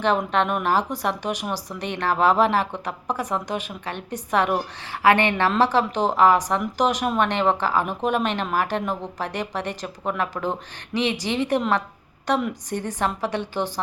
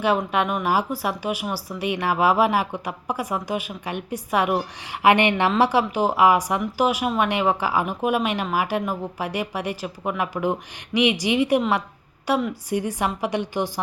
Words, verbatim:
గా ఉంటాను, నాకు సంతోషం వస్తుంది, నా బాబా నాకు తప్పక సంతోషం కల్పిస్తారు అనే నమ్మకంతో ఆ సంతోషం అనే ఒక అనుకూలమైన మాట నువ్వు పదే పదే చెప్పుకున్నప్పుడు నీ జీవితం మొత్తం సిరి సంపదలతో